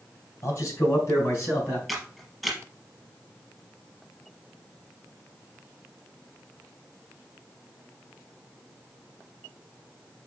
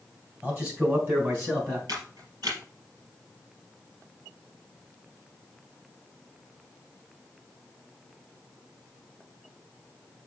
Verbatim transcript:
I'll just go up there myself. That